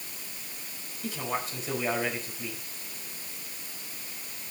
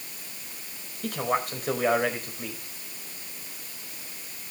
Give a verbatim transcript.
You can watch until we are ready to flee.